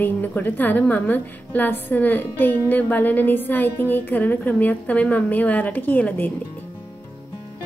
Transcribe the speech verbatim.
ඉන්නකොට තර මම ලස්සනට ඉන්න බලන නිසා ඉතින් ඒ කරන ක්‍රමයක් තමයි මම මේ ඔයාලට කියලා දෙන්නේ.